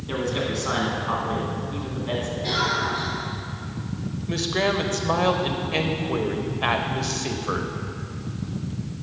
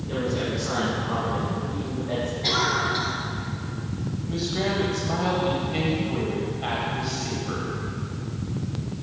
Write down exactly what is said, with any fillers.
Everyone's kept their sign up top there with beautiful beds there. Miss Graham smiled an enquiry at Miss Seyffert.